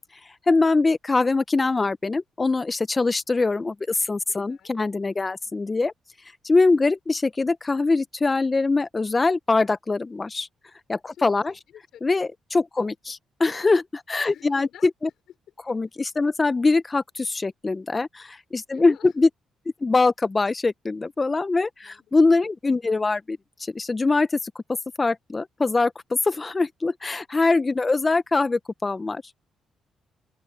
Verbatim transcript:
Hemen bir kahve makinem var benim. Onu, işte, çalıştırıyorum, o bir Hı ısınsın, hı. kendine gelsin diye. Şimdi benim garip bir şekilde kahve ritüellerime özel bardaklarım var. Ya, Çok kupalar ilginç. ve çok komik. Yani, tipleri komik. İşte, mesela biri kaktüs şeklinde, işte, bir balkabağı şeklinde falan ve Hı hı. bunların günleri var benim için. İşte, cumartesi kupası farklı, pazar kupası farklı. Her güne özel kahve kupam var.